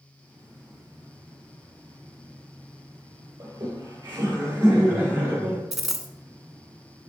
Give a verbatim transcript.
(no speech)